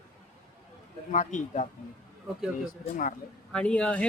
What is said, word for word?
माती जात नाही. Okay okay okay. स्प्रे मारले आणि अ, हे